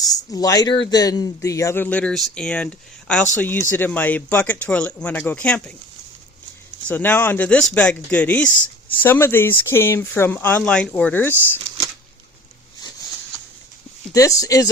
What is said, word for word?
lighter than the other litters, and I also use it in my bucket toilet when I go camping. So now onto this bag of goodies. Some of these came from online orders. This is